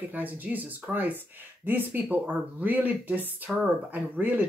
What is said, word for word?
because Jesus Christ, these people are really disturbed and really